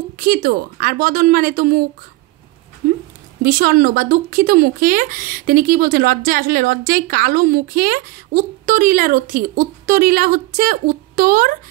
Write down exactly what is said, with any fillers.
দুঃখিত, আর বদন মানে তো মুখ, হুম বিষণ্ণ বা দুঃখিত মুখে তিনি কি বলছেন, লজ্জায়, আসলে লজ্জায় কালো মুখে উত্তরীলা রথী, উত্তরীলা হচ্ছে উত্তর